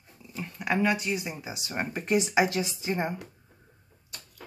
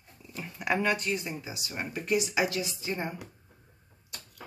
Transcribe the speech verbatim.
I'm not using this one because I just, you know,